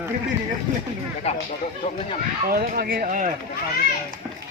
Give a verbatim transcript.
Ờ, rất là nghe, ờ,